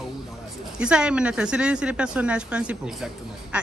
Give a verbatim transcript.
Dans la série. Et ça, c'est les, les personnages principaux. Exactement. Ah,